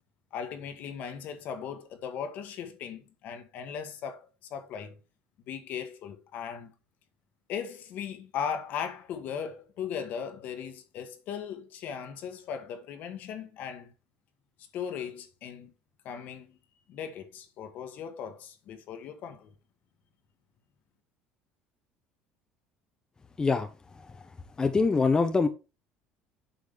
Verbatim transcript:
Ultimately, mindsets about the water shifting and endless sup- supply. Be careful, and if we are act together, together, there is a still chances for the prevention and storage in coming decades. What was your thoughts before you conclude? Yeah, I think one of the